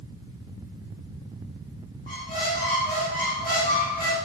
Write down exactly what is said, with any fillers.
(no speech)